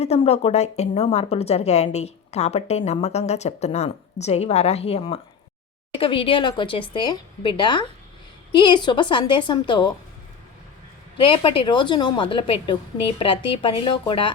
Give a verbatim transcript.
జీవితంలో కూడా ఎన్నో మార్పులు జరిగాయండి, కాబట్టే నమ్మకంగా చెప్తున్నాను. జై వారాహి అమ్మ. ఇక వీడియోలోకి వచ్చేస్తే, బిడ్డ ఈ శుభ సందేశంతో రేపటి రోజును మొదలుపెట్టు. నీ ప్రతి పనిలో కూడా